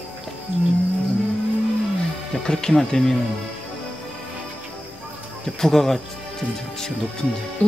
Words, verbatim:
음. 그렇게만 되면 부가가 좀 높은데.